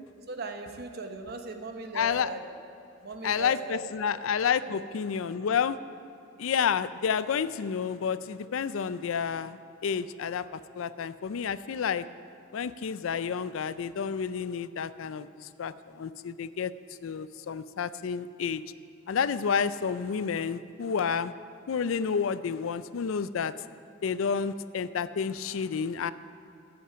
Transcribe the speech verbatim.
so that in future they will not say mommy I left like them. Mommy I left like them. personal, I like opinion. Well, yeah, they are going to know, but it depends on their age at that particular time. For me, I feel like when kids are younger, they don't really need that kind of distraction until they get to some certain age. And that is why some women who are who really know what they want, who knows that they don't entertain cheating and